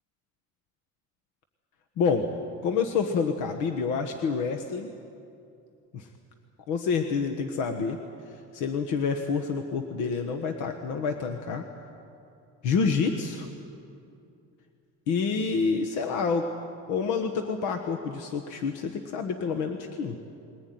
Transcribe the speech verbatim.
Bom, como eu sou fã do Khabib, eu acho que o wrestling, com certeza ele tem que saber. Se ele não tiver força no corpo dele, ele não vai, ta- não vai tancar. Jiu-jitsu e, sei lá, ou ou uma luta corpo a corpo de soco e chute, você tem que saber pelo menos um tiquinho.